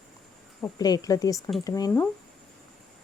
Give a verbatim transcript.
ఒక ప్లేట్లో తీసుకుంటామేను.